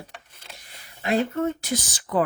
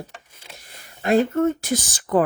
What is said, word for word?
I'm going to score